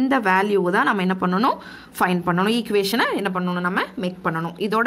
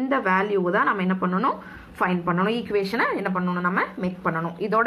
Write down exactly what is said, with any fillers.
இந்த வேல்யூவை தான் நம்ம என்ன பண்ணணும் ஃபைண்ட் பண்ணணும் ஈக்குவேஷனை என்ன பண்ணணும் நம்ம மேக் பண்ணணும் இதோட